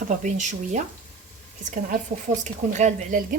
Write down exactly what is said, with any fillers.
ضابين شويه، حيت كنعرفوا الفرص كيكون غالب على القمح.